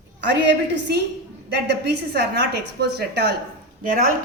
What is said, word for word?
Are you able to see that the pieces are not exposed at all? They are all